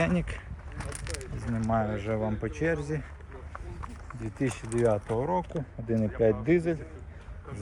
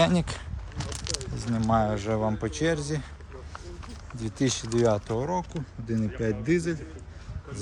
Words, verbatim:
Знімаю вже вам по черзі. дві тисячі дев'ятого року, один і п'ять дизель.